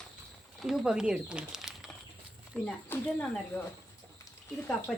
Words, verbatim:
ഇത് പകുതി എടുക്കുള്ളൂ. പിന്നെ ഇതെന്നാണെന്നറിയോ, ഇത് കപ്പ